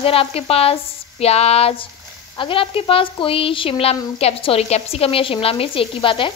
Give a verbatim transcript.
अगर आपके पास प्याज, अगर आपके पास कोई शिमला कैप सॉरी कैप्सिकम या शिमला मिर्च एक ही बात है,